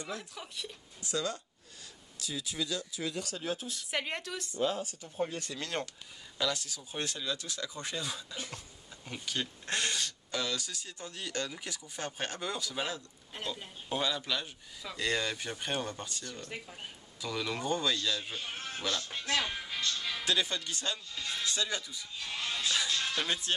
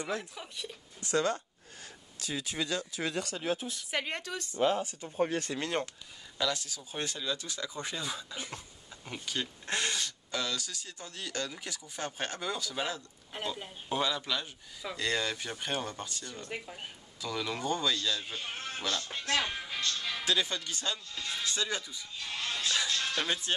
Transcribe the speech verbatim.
Ouais, tranquille. Ça va? tu, tu, veux dire, tu veux dire salut à tous? Salut à tous. Voilà, c'est ton premier, c'est mignon. Voilà, c'est son premier salut à tous, accrochez-vous. Ok. Euh, ceci étant dit, euh, nous qu'est-ce qu'on fait après? Ah bah oui, on, on se balade. À la plage. On, on va à la plage. Enfin, et, euh, et puis après, on va partir euh, dans de nombreux voyages. Voilà. Merde. Téléphone qui sonne. Salut à tous. Le métier.